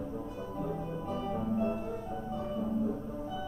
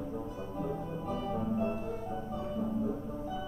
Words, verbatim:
(no speech)